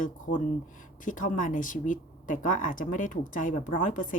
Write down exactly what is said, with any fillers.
คนที่เข้ามาในชีวิตแต่ก็อาจจะไม่ได้ถูกใจแบบร้อยเปอร์เซ็นต์